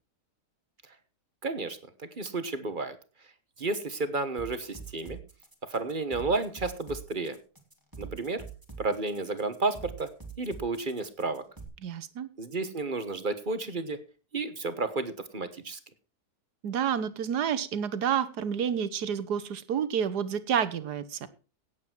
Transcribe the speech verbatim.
Конечно, такие случаи бывают. Если все данные уже в системе, оформление онлайн часто быстрее. Например, продление загранпаспорта или получение справок. Ясно. Здесь не нужно ждать в очереди, и все проходит автоматически. Да, но ты знаешь, иногда оформление через госуслуги вот затягивается.